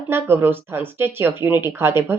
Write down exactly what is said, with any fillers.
ના ગૌરવ સ્થાન statue of unity ખાતે